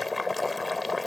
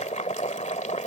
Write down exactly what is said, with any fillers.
(no speech)